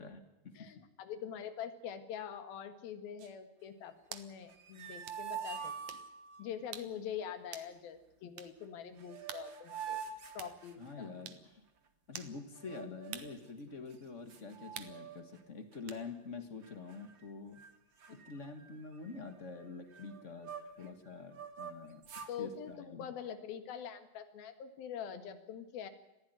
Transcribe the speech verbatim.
है। अभी तुम्हारे पास क्या-क्या और चीज़ें हैं उसके हिसाब से मैं देख के बता सकती हूँ। जैसे अभी मुझे याद आया जस्ट कि वही तुम्हारे बुक और तुम्हारे ट्रॉफीज़ हाँ का। यार। अच्छा बुक्स से याद आया मेरे स्टडी टेबल पे और क्या-क्या चीज़ें ऐड कर सकते हैं। एक तो लैंप मैं सोच रहा हूँ तो एक लैंप में वो नहीं आता है लकड़ी का थोड़ा-सा अ, तो तेज़ फिर तुमको लाइट। अगर लकड़ी का लैंप रखना है तो फिर अ, जब तुम चेयर